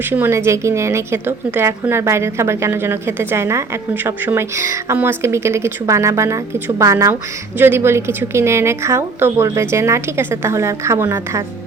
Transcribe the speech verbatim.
খুশি মনে যে কিনে এনে খেত, কিন্তু এখন আর বাইরের খাবার কেন যেন খেতে চায় না। এখন সব সময় আম্মু আজকে বিকেলে কিছু বানাবা না, কিছু বানাও, যদি বলি কিছু কিনে এনে খাও তো বলবে যে না ঠিক আছে তাহলে আর খাবো না থাক।